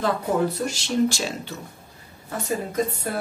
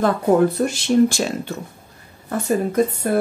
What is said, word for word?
la colțuri și în centru, astfel încât să